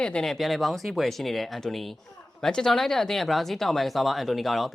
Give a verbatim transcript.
အသင်းနဲ့ပြန်လည်ပေါင်းစည်းပွဲရှိနေတဲ့အန်တိုနီမန်ချက်စတာယူနိုက်တက်အသင်းရဲ့ဘရာဇီးတောင်ပိုင်းကစားမအန်တိုနီကတော့